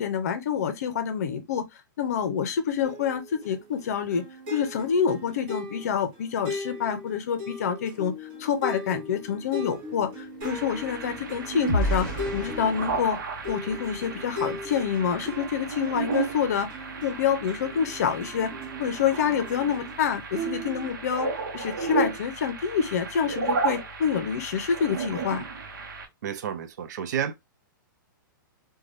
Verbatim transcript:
点的完成我计划的每一步，那么我是不是会让自己更焦虑？就是曾经有过这种比较比较失败，或者说比较这种挫败的感觉，曾经有过。所以说我现在在制定计划上，你不知道能够给我提供一些比较好的建议吗？是不是这个计划应该做的目标，比如说更小一些，或者说压力不要那么大，给自己定的目标就是期待值降低一些，这样是不是会更有利于实施这个计划？没错儿没错儿。首先